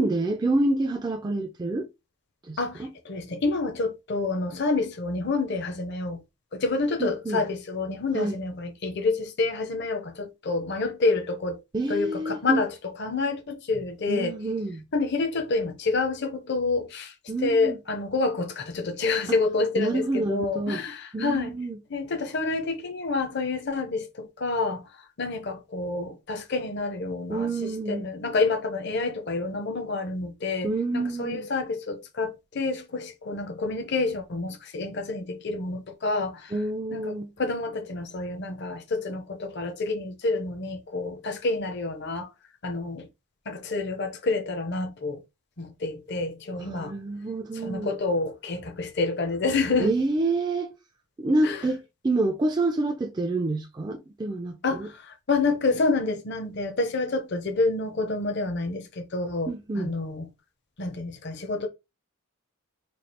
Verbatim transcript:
で、病院で働かれてるですあ、か？えっとですね、今はちょっとあのサービスを日本で始めよう、自分のちょっとサーうんうん。ビスを日本ではい。始めようか、イイギリスで始めようか、ちょっと迷っているとこというか、かまだええちょっと考え途中で、うんうん。なんで昼ちょっと今違う仕事をしうん。て、あの語学を使ったちょっと違う仕あ、事をしてるんですなるほどなるほど。けど、うんはい。うん。で、ちょっと将来的にはそういうサービスとか、何かこう助けになるよううなシステん。ム、なんか今多分 エーアイ とかいろんなものがあるのうで、なんかそういうん。サービスを使って少しこうなんかコミュニケーションをもう少し円滑にできるものとか、おなんかお。子供たちのそういうなんか一つのことから次に移るのにこう助けになるようなあのなんかツールが作れたらなと思っていて、一応あ、な今るほそんなこど。とを計画している感じです。ええ。なえ、今お子さん育ててるんですか？ではなあ、くはなく、そうなんです。なんで私はちょっと自分の子供ではないんですけど、うんうん。あの、なんていうんですかね、仕事